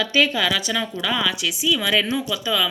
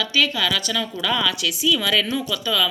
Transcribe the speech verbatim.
ప్రత్యేక రచన కూడా చేసి మరెన్నో కొత్త